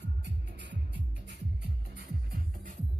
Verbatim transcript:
(no speech)